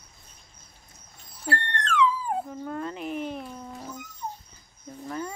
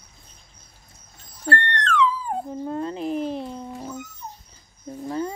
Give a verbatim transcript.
Good morning. Good morning.